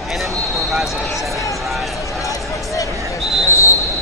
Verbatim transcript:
And then provides an incentive to ride.